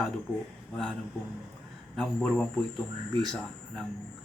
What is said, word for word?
po, wala nang pong number one po itong visa ng